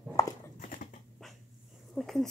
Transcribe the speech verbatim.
We can